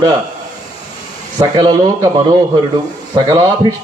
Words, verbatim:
సకలలోక మనోహరుడు సకలాభిష్ట